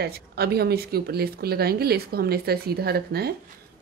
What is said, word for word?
अभी हम इसके ऊपर लेस को लगाएंगे। लेस को हमने इस तरह सीधा रखना है